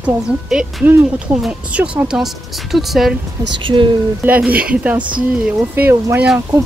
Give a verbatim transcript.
pour vous. Et nous nous retrouvons sur Sentence toute seule parce que la vie est ainsi et on fait au moyen qu'on